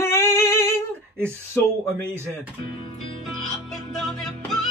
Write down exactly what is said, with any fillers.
Is so amazing.